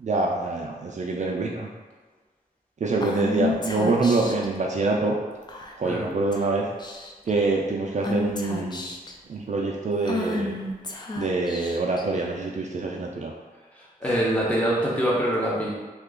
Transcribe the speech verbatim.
Ya, eh, eso hay que tener prisa. Que sorprende, tía. Yo, por ejemplo, en el bachillerato, joder, me acuerdo de una vez que tuvimos que hacer un, un proyecto de, de oratoria. No sé si tuviste esa asignatura. Eh, la tenía optativa, pero no la vi.